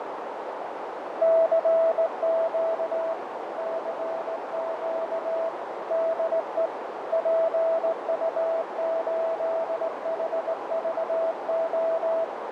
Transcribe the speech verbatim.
(no speech)